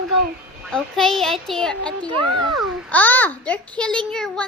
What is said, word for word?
Go. Okay, I tear, I tear. Oh, they're killing your one.